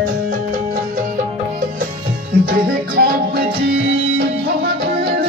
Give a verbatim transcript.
देखो जी